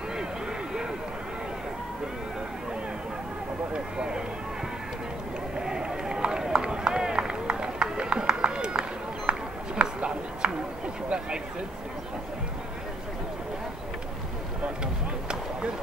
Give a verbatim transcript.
That makes sense.